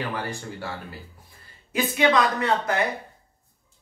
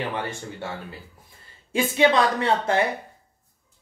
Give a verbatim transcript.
हमारे संविधान में। इसके बाद में आता है